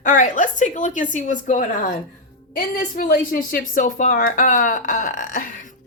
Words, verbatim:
All right, let's take a look and see what's going on in this relationship so far. Uh, uh